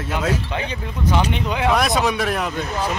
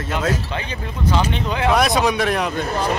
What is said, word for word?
भाई भाई ये बिल्कुल सामने ही तो है, समंदर यहाँ पे।